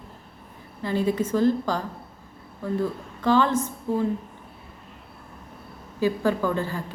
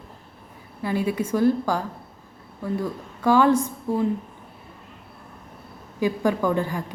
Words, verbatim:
ನಾನು ಇದಕ್ಕೆ ಸ್ವಲ್ಪ ಒಂದು ಕಾಲು ಸ್ಪೂನ್ ಪೆಪ್ಪರ್ ಪೌಡರ್ ಹಾಕಿ